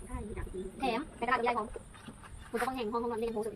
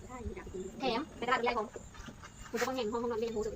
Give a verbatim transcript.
แถมแต่ตลาดใหญ่ของคุณก็ต้องแห่งห้องห้องนอนไม่ยังโหสุด